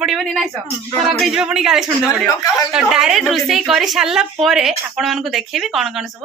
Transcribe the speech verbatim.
पड़ोनी ना खराब हो गाड़ी शुणी पड़ो तो डायरेक्ट रोषे कर सारा आपण मानक देखेबी कौन कौन सब